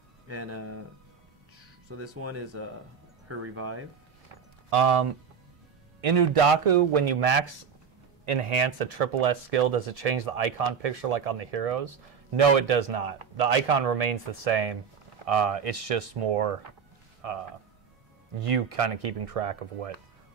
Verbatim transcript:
And uh, so this one is uh, her revive. Um, in Udaku, when you max enhance a triple S skill, does it change the icon picture like on the heroes? No, it does not. The icon remains the same. Uh, it's just more uh, you kind of keeping track of what